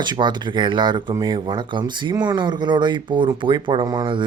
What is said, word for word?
பார்த்துட்டு இருக்க எல்லாருக்குமே வணக்கம். சீமான் அவர்களோட இப்போ ஒரு புகைப்படமானது